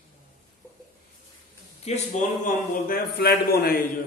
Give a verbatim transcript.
किस बोन को हम बोलते हैं? फ्लैट बोन है ये जो